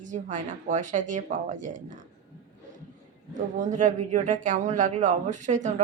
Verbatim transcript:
কিছু হয় না, পয়সা দিয়ে পাওয়া যায় না। তো বন্ধুরা, ভিডিওটা কেমন লাগলো অবশ্যই তোমরা